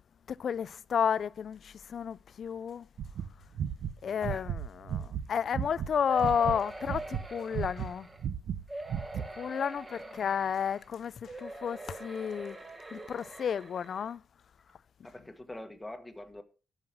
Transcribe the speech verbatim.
tutte quelle storie che non ci sono più. Ehm, è, è molto, però ti cullano, ti cullano perché è come se tu fossi il proseguo, no? Ma perché tu te lo ricordi quando